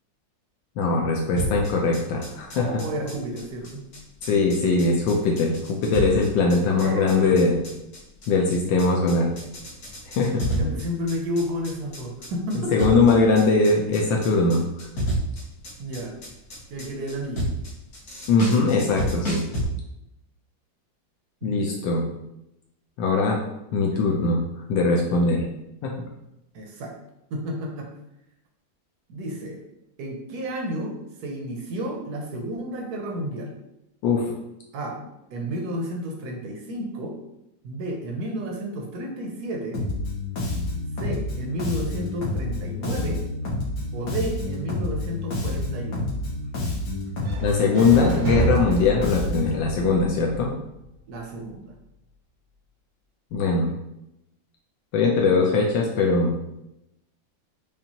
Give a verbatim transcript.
No, respuesta incorrecta. No, era Júpiter, ¿cierto? Sí, sí, es Júpiter. Júpiter es el planeta más grande de- del sistema solar. Siempre, siempre me equivoco en estas dos. El segundo más grande es, es Saturno. Ya, que hay que leer el anillo. Ujú, exacto, sí. Listo. Ahora mi turno de responder. Exacto. Dice, ¿en qué año se inició la Segunda Guerra Mundial? Uf, A, en mil novecientos treinta y cinco, B, en mil novecientos treinta y siete, C, en mil novecientos treinta y nueve o D, en mil novecientos cuarenta y uno. la Segunda Guerra Mundial o la primera, la segunda, ¿cierto? La segunda. Bueno, estoy entre dos fechas, pero